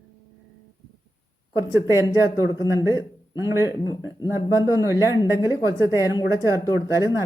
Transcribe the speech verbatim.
കുറച്ച് തേൻ ചേർത്ത് കൊടുക്കുന്നുണ്ട്. നിങ്ങൾ നിർബന്ധമൊന്നുമില്ല, ഉണ്ടെങ്കിൽ കുറച്ച് തേനും കൂടെ ചേർത്ത് കൊടുത്താൽ